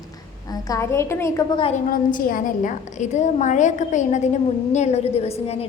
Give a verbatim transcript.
കാര്യമായിട്ട് മേക്കപ്പ് കാര്യങ്ങളൊന്നും ചെയ്യാനല്ല. ഇത് മഴയൊക്കെ പെയ്യുന്നതിന് മുന്നേ ഉള്ളൊരു ദിവസം ഞാൻ